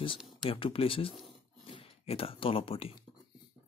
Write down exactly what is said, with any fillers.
we have two places eta tolapati